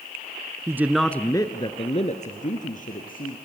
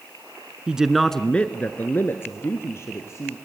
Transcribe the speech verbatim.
He did not admit that the limits of duty should exceed